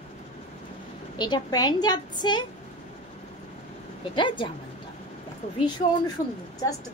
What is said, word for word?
এটা প্যান্ট যাচ্ছে, এটা জামাটা। দেখো ভীষণ সুন্দর, জাস্ট